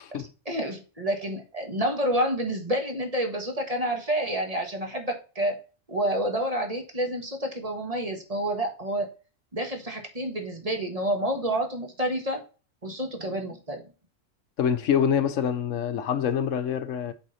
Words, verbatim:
لكن نمبر واحد بالنسبة لي إن أنت يبقى صوتك أنا عارفاه، يعني عشان أحبك و وأدوّر عليك لازم صوتك يبقى مميز، فهو لأ، هو داخل في حاجتين بالنسبة لي، إن هو موضوعاته مختلفة وصوته كمان مختلف. طب أنتِ في أغنية مثلًا لحمزة نمرة غير